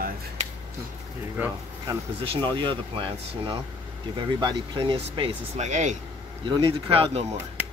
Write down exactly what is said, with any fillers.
Here you go. Trying to position all the other plants, you know. Give everybody plenty of space. It's like, hey, you don't need the crowd no more.